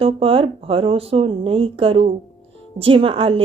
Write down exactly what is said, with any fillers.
વાતો પર ભરોસો નહીં કરું. જેમાં આ